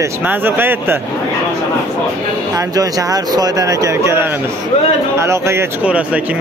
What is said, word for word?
Manzil qayerda? Andijon shahar Soydan ekan ukalarimiz. Aloqaga chiqaverasizlar kim